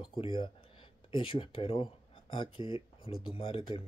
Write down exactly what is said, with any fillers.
oscuridad. Eshu esperó a que los Dumare terminaran.